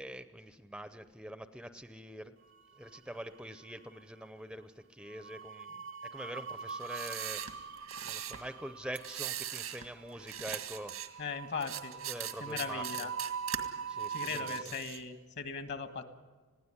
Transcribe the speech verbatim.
E quindi immaginati, la mattina ci recitava le poesie, il pomeriggio andavamo a vedere queste chiese, con... è come avere un professore, non lo so, Michael Jackson che ti insegna musica, ecco. Eh, infatti, eh, che meraviglia. Sì, ci credo che sei, sei diventato appassionato.